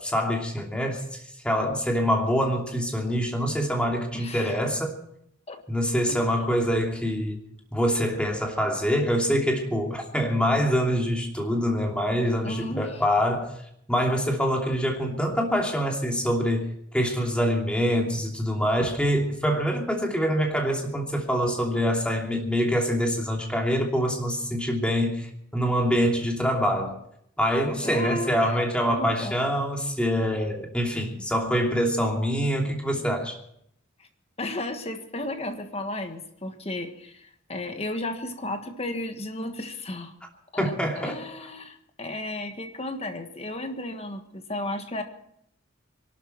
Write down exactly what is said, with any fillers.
sabe assim, né? Se ela seria uma boa nutricionista. Não sei se é uma área que te interessa. Não sei se é uma coisa aí que você pensa fazer. Eu sei que é tipo é mais anos de estudo, né? Mais anos de Uhum. preparo. Mas você falou aquele dia com tanta paixão assim sobre questão dos alimentos e tudo mais, que foi a primeira coisa que veio na minha cabeça quando você falou sobre essa me- meio que essa indecisão de carreira por você não se sentir bem num ambiente de trabalho. Aí não sei, né? Se Hum, realmente é uma paixão, se é, enfim, só foi impressão minha. O que que você acha? Achei super legal você falar isso, porque é, eu já fiz quatro períodos de nutrição. É, o que que acontece? Eu entrei na nutrição, eu acho que é